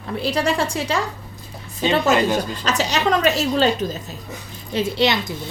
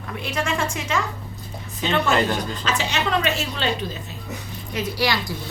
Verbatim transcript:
আমি এটা দেখাচ্ছি, এটা এটা পঁয়ত্রিশ। আচ্ছা এখন আমরা এইগুলো একটু দেখাই, এই যে এই আংটিগুলো